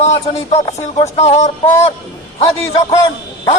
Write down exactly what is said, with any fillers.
নির্বাচনী তফসিল ঘোষণা হওয়ার পর হাদি যখন